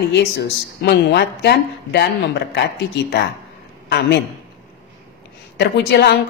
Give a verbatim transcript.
Yesus menguatkan dan memberkati kita. Amin. Terpujilah Engkau